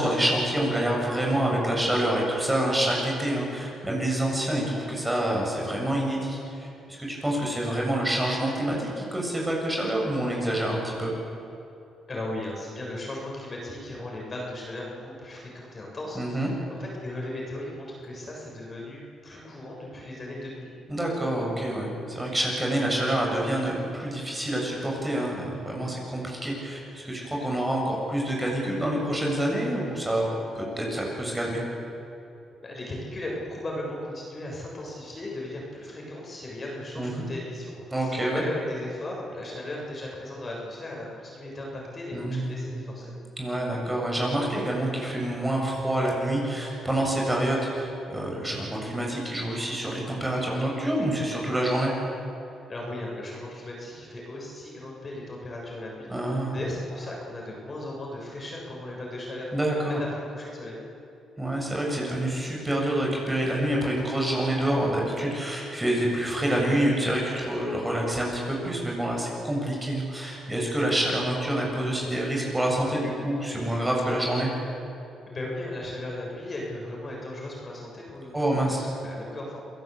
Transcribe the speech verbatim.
Sur les chantiers, on galère vraiment avec la chaleur et tout ça, hein, chaque été, hein. Même les anciens, ils trouvent que ça, c'est vraiment inédit. Est-ce que tu penses que c'est vraiment le changement climatique qui cause ces vagues de chaleur ou on exagère un petit peu? Alors oui, hein, c'est bien le changement climatique qui rend les vagues de chaleur beaucoup plus fréquentes et intenses. Mhm. En fait, les relevés météo, ils montrent que ça, c'est devenu plus courant depuis les années deux mille. D'accord, OK, ouais. C'est vrai que chaque année, la chaleur, elle devient de plus difficile à supporter, hein. Vraiment, c'est compliqué. Est-ce que tu crois qu'on aura encore plus de canicules dans les prochaines années ou ça peut-être ça peut se calmer? Bah, les canicules, elles vont probablement continuer à s'intensifier et devenir plus fréquentes si rien ne change côté Mhm. émissions, hein. OK, Et même ouais. avec des efforts, la chaleur déjà présente dans l'atmosphère, elle va continuer d'impacter les prochaines Mhm. décennies forcément. Ouais, d'accord. Ouais, j'ai remarqué également qu'il fait moins froid la nuit pendant ces périodes. Euh, le changement climatique, il joue aussi sur les températures nocturnes ou c'est surtout la journée? Alors oui, hein, le changement climatique il fait aussi grimper les températures la nuit. Ah, D'ailleurs, c'est pour ça qu'on a de moins en moins de fraîcheur pendant les vagues de chaleur, même d'accord. après le coucher de soleil. Ouais, c'est vrai que c'est devenu super dur de récupérer la nuit après une grosse journée dehors. D'habitude, il faisait plus frais la nuit, c'est vrai que tu te re- relaxais un petit peu plus, mais bon, là, c'est compliqué. Et est-ce que la chaleur nocturne, elle pose aussi des risques pour la santé, du coup, ou c'est moins grave que la journée? Eh ben oui, hein, la chaleur la nuit, elle peut vraiment être dangereuse pour la santé pour le coup, Oh hein, mince. surtout pour le corps, hein.